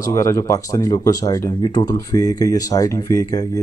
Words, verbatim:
वगैरह जो Pakistani local site है ये टोटल फेक है, ये साइट ही फेक है। ये